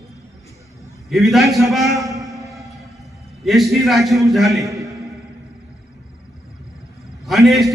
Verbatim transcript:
ये विधानसभा एसटी रायचूर झाले आणि